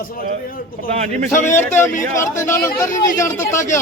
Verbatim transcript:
ਪ੍ਰਧਾਨ ਜੀ ਸਵੇਰ ਤੇ ਉਮੀਦਵਾਰ ਦੇ ਨਾਲ ਅੰਦਰ ਹੀ ਨਹੀਂ ਜਾਣ ਦਿੱਤਾ ਗਿਆ।